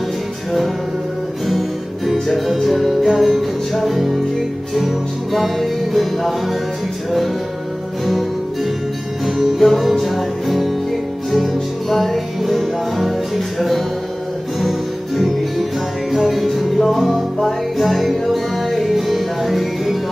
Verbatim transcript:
ให้เธอได้เจอเจอกันกับฉันคิดถึงฉันไหมเวลาที่เธอเหงาใจคิดถึงฉันไหมเวลาที่เธอไม่มีใครให้ทะเลาะไปไหนก็ไม่